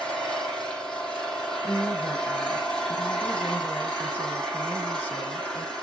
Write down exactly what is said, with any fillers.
In November, Bieber then released a solo "Can You Say" with